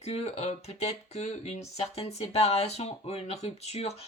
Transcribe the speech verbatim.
que euh, peut-être qu'une certaine séparation ou une rupture